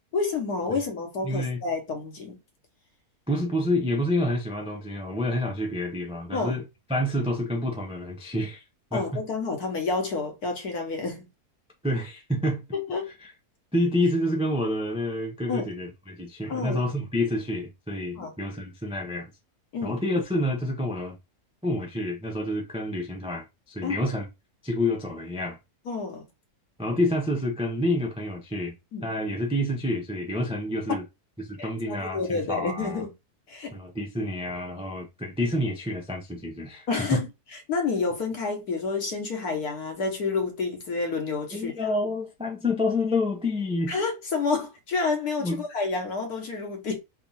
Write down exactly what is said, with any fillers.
为什么？为对，什么 因 focus 为在东京？不是不是也不是因为很喜欢东京哦，我也很想去别的地方，但嗯是班次都是跟不同的人去。哦，那刚好他们要求要去那边。对，第一第一次就是跟我的那个哥哥姐嗯姐一起去嘛，那时候嗯是我第一次去，所以嗯流程是那个样子。然后嗯第二次呢，就是跟我的父母去，那时候就是跟旅行团，所以流嗯程几乎又走了一样。嗯然后第三次是跟另一个朋友去，嗯，他也是第一次去，所以流程又是就是东京啊、差不多，对浅草啊，对。然后迪士尼啊，然后对迪士尼也去了三次其实。那你有分开，比如说先去海洋啊，再去陆地之类轮流没去？有，三次都是陆地。什么？居然没有去过我海洋，然后都去陆地？